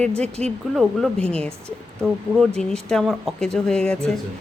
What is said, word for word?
এর যে ক্লিপগুলো ওগুলো ভেঙে এসছে, তো পুরো জিনিসটা আমার অকেজো হয়ে গেছে।